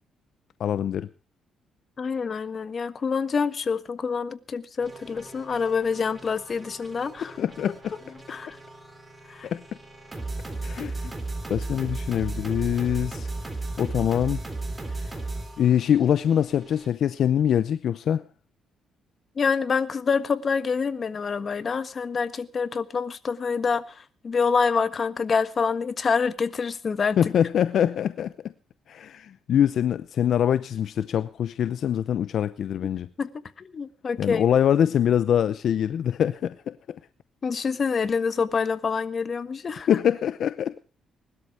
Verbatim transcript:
alalım derim. Aynen aynen. Ya kullanacağım bir şey olsun. Kullandıkça bizi hatırlasın. Araba ve jant lastiği dışında. Başka ne düşünebiliriz? O tamam. Ee, şey ulaşımı nasıl yapacağız? Herkes kendi mi gelecek yoksa? Yani ben kızları toplar gelirim benim arabayla. Sen de erkekleri topla. Mustafa'yı da bir olay var kanka gel falan diye çağırır getirirsiniz artık. Yoo, senin, senin arabayı çizmişler. Çabuk koş gel desem zaten uçarak gelir bence. Yani Okey. olay var desem biraz daha şey gelir de. Düşünsene elinde sopayla falan geliyormuş.